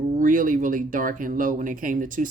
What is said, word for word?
really, really dark and low when it came to two